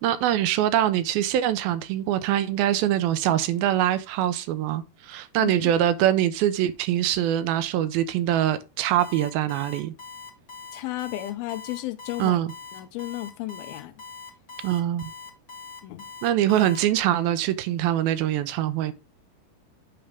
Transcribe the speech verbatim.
那那你说到你去现场听过，它应该是那种小型的 live house 吗？那你觉得跟你自己平时拿手机听的差别在哪里？差别的话就是周围人嗯啊，就是那种氛围啊。嗯，嗯，那你会很经常的去听他们那种演唱会？